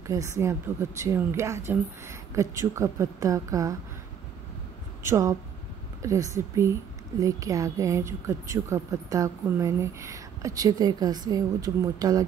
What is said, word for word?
कैसे आप लोग अच्छे होंगे। आज हम कच्चू का पत्ता का चॉप रेसिपी लेके आ गए हैं। जो कच्चू का पत्ता को मैंने अच्छे तरीक़े से वो जो मोटा वाला